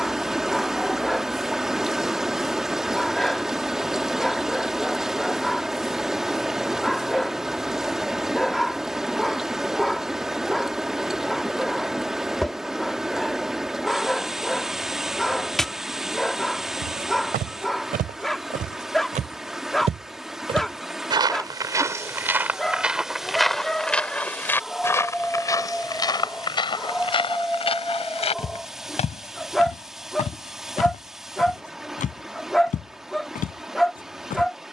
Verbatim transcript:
(no speech)